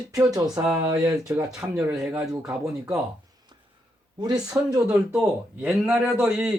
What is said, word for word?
지표 조사에 제가 참여를 해가지고 가보니까 우리 선조들도 옛날에도 이